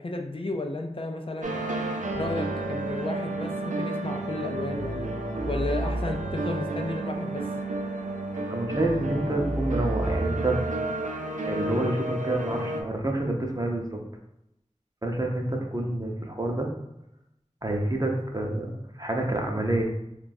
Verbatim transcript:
الحتت دي، ولا انت مثلا رايك ان الواحد بس ممكن يسمع كل الالوان، ولا ولا احسن تفضل مستني من واحد بس؟ انا شايف ان انت تكون منوع، يعني انت اللي هو اللي بيكون كده معرفش معرفش انت بتسمع ايه بالظبط. فانا شايف ان انت تكون في الحوار ده هيفيدك آه، في حياتك العمليه.